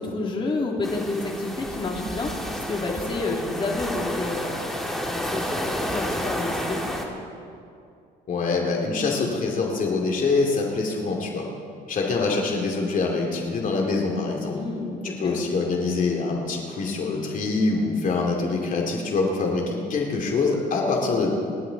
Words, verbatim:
D'autres jeux ou peut-être des activités qui marchent bien, que bah, tu sais, heu, les ados Ouais, bah, une chasse au trésor zéro déchet, ça plaît souvent, tu vois. Chacun va chercher des objets à réutiliser dans la maison, par exemple. Mmh, Tu OK. peux aussi organiser un petit quiz sur le tri ou faire un atelier créatif, tu vois, pour fabriquer quelque chose à partir de